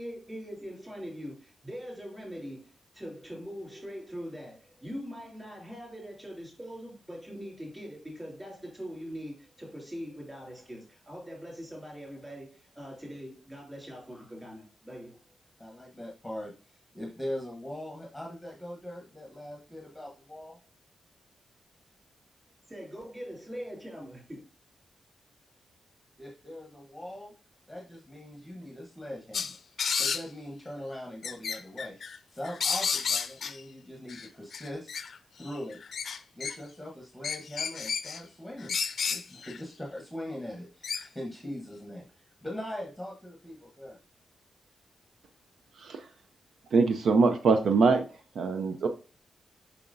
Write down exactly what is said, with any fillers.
is in front of you, there's a remedy to, to move straight through that. You might not have it at your disposal, but you need to get it because that's the tool you need to proceed without excuse. I hope that blesses somebody, everybody, uh, today. God bless y'all from Ghana. Love you. I like that part. If there's a wall, how did that go, Dirk? That last bit about the wall? Said, go get a sledgehammer. If there's a wall, that just means you need a sledgehammer. It doesn't mean turn around and go the other way. South Africa, that means you just need to persist through it. Get yourself a sledgehammer and start swinging. Just, just start swinging at it in Jesus' name. Benaiah, talk to the people, sir. Thank you so much, Pastor Mike. And oh,